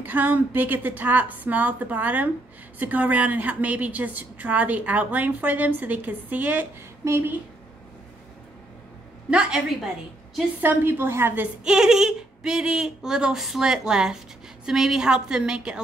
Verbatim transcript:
comb, big at the top, small at the bottom. So go around and help, maybe just draw the outline for them so they can see it. Maybe. Not everybody. Just some people have this itty bitty little slit left. So maybe help them make it a